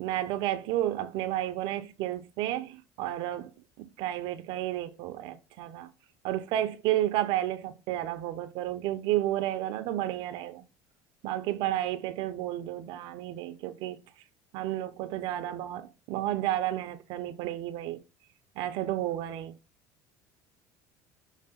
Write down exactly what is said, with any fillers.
मैं तो कहती हूँ अपने भाई को ना स्किल्स पे और प्राइवेट का ही देखो भाई अच्छा सा, और उसका स्किल का पहले सबसे ज्यादा फोकस करो, क्योंकि वो रहेगा ना तो बढ़िया रहेगा। बाकी पढ़ाई पे तो बोल दो ध्यान ही दे, क्योंकि हम लोग को तो ज्यादा बहुत बहुत ज्यादा मेहनत करनी पड़ेगी भाई, ऐसे तो होगा नहीं।